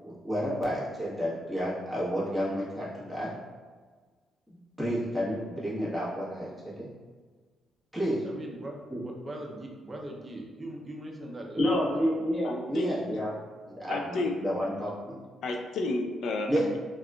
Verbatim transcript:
wherever I said that young, I want young Machar to die, bring, can you bring it up what I said it? Please. I mean, bro- bro- brother G, brother G, you you mentioned that earlier. No, me, me, I think, Yeah, yeah, I I'm, I'm think, the one talking. I think, uh, Yeah,